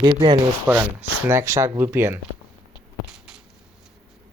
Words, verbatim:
VPN use করেন, snack Shark VPN.